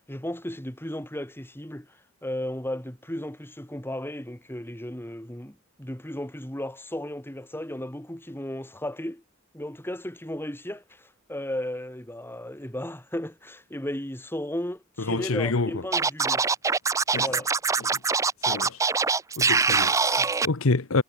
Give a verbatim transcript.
Je pense que c'est de plus en plus accessible. Euh, on va de plus en plus se comparer, donc euh, les jeunes euh, vont de plus en plus vouloir s'orienter vers ça. Il y en a beaucoup qui vont se rater, mais en tout cas ceux qui vont réussir, euh, et bah, et bah, et bah, ils sauront Toujours tirer leur gros, quoi. épingle du jeu. Voilà. Ça marche. Ok, très bien. Ok. euh,